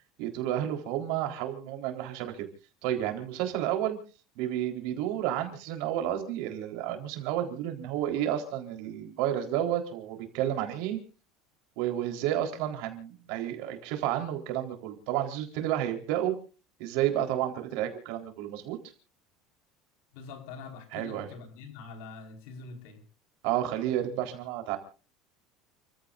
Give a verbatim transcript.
يقتلوا اهله، فهم حاولوا ان هم يعملوا حاجه شبه كده. طيب يعني المسلسل الاول بي- بي- بيدور عن السيزون الاول، قصدي ال- الموسم الاول بيدور ان هو ايه اصلا الفيروس دوت، وهو بيتكلم عن ايه، و- وازاي اصلا هن- هي- هيكشفوا عنه والكلام ده كله. طبعا السيزون التاني بقى هيبداوا ازاي بقى، طبعا طريقه العلاج والكلام ده كله، مظبوط. بالظبط، انا هبقى احكي حلو لك قوي. بعدين على السيزون التاني. اه خليه يا ريت بقى عشان انا